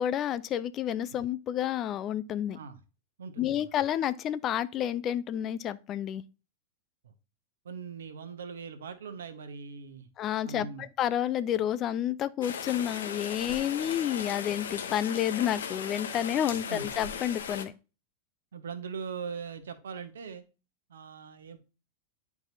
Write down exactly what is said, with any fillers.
కూడా చెవికి వినసొంపుగా ఉంటుంది. ఆ! ఉంటుంది. మీకలా నచ్చిన పాటలేంటేంటున్నాయి చెప్పండి? ఓహ్! కొన్ని వందల, వేల పాటలున్నాయి మరి. ఆ! హ్మ్. చెప్పండి పర్వాలేదు. ఈ రోజంతా కూర్చుందాం. ఏమీ అదేంటి పని లేదు నాకు. వింటనే ఉంటాను. చెప్పండి కొన్ని. ఇప్పుడు అందులో చెప్పాలంటే ఆహ్, ఏం